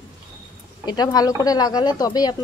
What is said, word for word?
এটা ভালো করে লাগালে তবেই আপনার